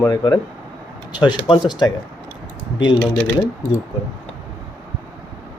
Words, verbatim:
মনে করেন ছয়শো পঞ্চাশ টাকা বিল নং দিয়ে দিলেন যোগ করে